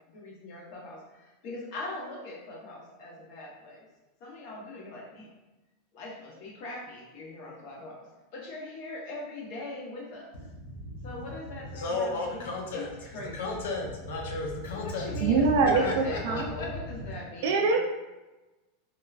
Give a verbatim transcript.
the reason you're on Clubhouse. Because I don't look at Clubhouse as a bad place. Some of y'all do it, you're like, man, life must be crappy if you're here on Clubhouse. But you're here every day with us. So what is that? It's all about the content. It's the content, not yours. The content. Yeah, it's the content. What does that mean? It is